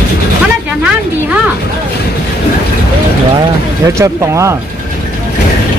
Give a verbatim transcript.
好了，讲哪里哈？来，要吃饱啊。